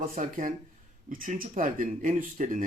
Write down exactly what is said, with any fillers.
basarken üçüncü perdenin en üst teline